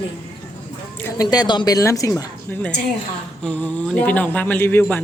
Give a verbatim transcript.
ตั้งแต่ตอนเป็นน้ำซิ่งป่ะใช่ค่ะอ๋อนี่พี่น้องพามารีวิวบ้าน